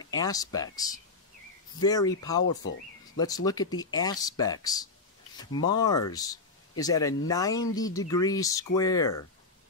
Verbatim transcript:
aspects. Very powerful. Let's look at the aspects. Mars is at a ninety degree square